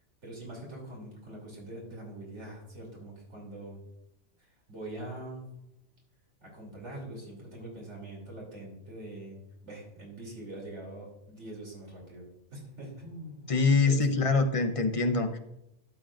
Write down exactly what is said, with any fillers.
Pero sí, más que todo con, con la cuestión de, de la movilidad, ¿cierto? Como que cuando voy a, a comprar algo, siempre tengo el pensamiento latente de, ve, en bici hubiera llegado diez veces más rápido. Sí, sí, claro, te, te entiendo.